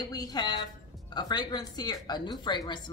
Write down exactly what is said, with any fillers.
We have a fragrance here, a new fragrance